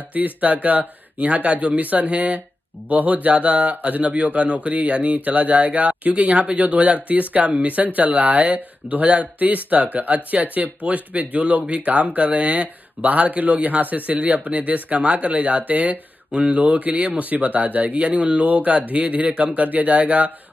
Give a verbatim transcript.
तीस तक यहाँ का जो मिशन है बहुत ज्यादा अजनबियों का नौकरी यानी चला जाएगा, क्योंकि यहाँ पे जो दो हज़ार तीस का मिशन चल रहा है, दो हज़ार तीस तक अच्छे अच्छे पोस्ट पे जो लोग भी काम कर रहे हैं, बाहर के लोग यहाँ से सैलरी अपने देश कमा कर ले जाते हैं, उन लोगों के लिए मुसीबत आ जाएगी। यानी उन लोगों का धीरे धीरे कम कर दिया जाएगा